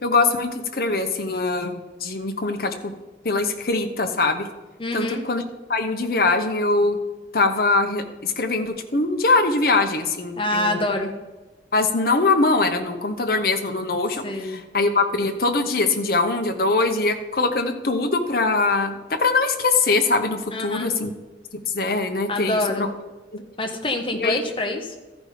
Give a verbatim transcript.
Eu gosto muito de escrever, assim, ah, de me comunicar, tipo, pela escrita, sabe? Tanto que Uhum. quando a gente saiu de viagem, eu tava re- escrevendo, tipo, um diário de viagem, assim. Ah, Eu adoro. Mas não à mão, era no computador mesmo, no Notion. Sei. Aí eu abria todo dia, assim, dia um, dia dois, ia colocando tudo pra... Até pra não esquecer, sabe, no futuro, Aham. assim, se quiser, né, ter isso pra... Adoro. Mas tu tem um E template aí, pra isso?